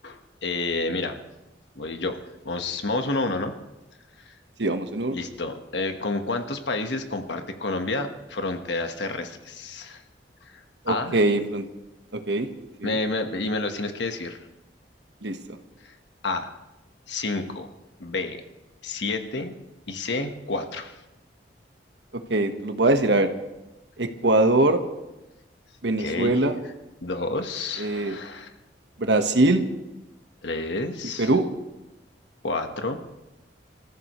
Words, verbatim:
Eh, mira, voy yo. Vamos, vamos uno a uno, ¿no? Sí, vamos en uno. Listo. Eh, ¿con cuántos países comparte Colombia fronteras terrestres? Ok, A, fron- ok, me- sí, me- y me los tienes que decir. listo. A, cinco, B, siete y C, cuatro. Ok, los voy a decir, a ver. Ecuador, Ok. Venezuela, Dos, eh, Brasil y tres, Perú. cuatro,